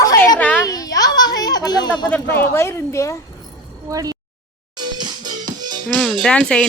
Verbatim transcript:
dance